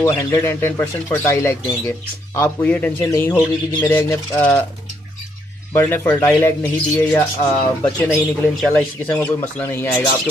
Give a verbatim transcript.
वो hundred and ten percent fertile egg देंगे। आपको ये टेंशन नहीं होगी कि जी मेरे एग ने बर्ड ने फर्टाइल एग नहीं दिए या आ, बच्चे नहीं निकले। इंशाल्लाह इस किस्म का कोई मसला नहीं आएगा। आपके